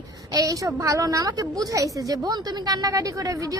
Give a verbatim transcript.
এইসব ভালো না। আমাকে বুঝাইছে যে বোন তুমি কান্নাকাটি করে ভিডিও